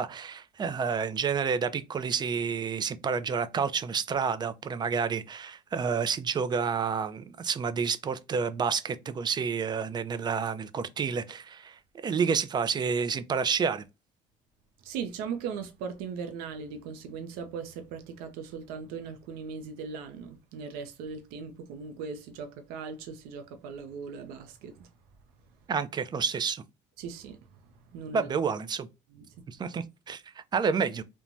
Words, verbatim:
Eh, in genere da piccoli si, si impara a giocare a calcio in strada, oppure magari eh, si gioca insomma degli sport eh, basket così eh, ne- nella- nel cortile. È lì che si fa, si, si impara a sciare. Sì, diciamo che è uno sport invernale, di conseguenza può essere praticato soltanto in alcuni mesi dell'anno. Nel resto del tempo comunque si gioca a calcio, si gioca a pallavolo e a basket. Anche lo stesso. Sì, sì, nulla Vabbè, di... uguale, insomma. Sì. Allora è meglio.